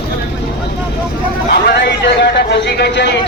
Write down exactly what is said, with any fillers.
আপনারা এই জায়গাটা বসে গেছেন।